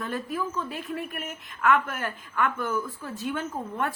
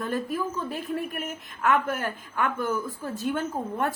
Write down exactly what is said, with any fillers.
गलतियों को देखने के लिए, आप आप उसको जीवन को वॉच